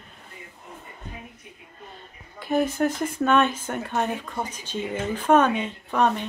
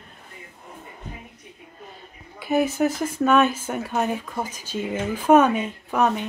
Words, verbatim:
Okay, so it's just nice and kind of cottagey, really, farmy, farmy.